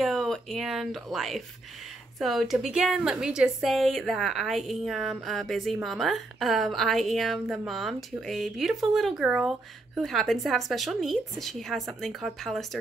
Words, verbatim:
and life. So to begin, let me just say that I am a busy mama. Um, I am the mom to a beautiful little girl who happens to have special needs. She has something called Pallister